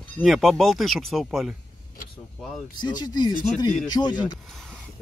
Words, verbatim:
Не, по болты, чтобы совпали. Совпали. Все четыре, смотри, четенько.